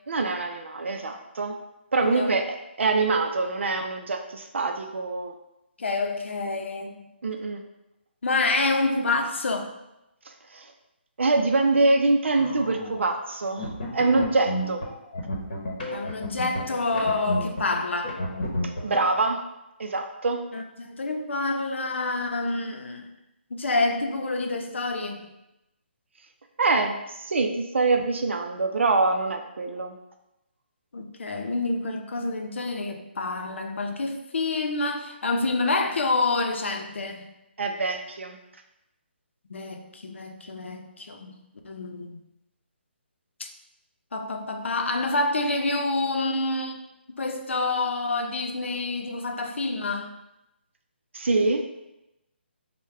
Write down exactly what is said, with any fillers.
Non è un animale, esatto. Però Ok, comunque è è animato, non è un oggetto statico. ok. ok. Mm-mm. Ma è un pupazzo? Eh, dipende che intendi tu per pupazzo. È un oggetto. È un oggetto che parla. Brava, esatto. Un oggetto che parla. mm, Cioè, è tipo quello di Toy Story. Eh, sì, ti stai avvicinando, però non è quello. Ok, quindi un qualcosa del genere che parla. In qualche film. È un film vecchio o recente? È vecchio. Vecchio, vecchio, vecchio. Mm. Pa, pa, pa, pa. Hanno fatto il review mm, questo Disney tipo fatta a film? Sì?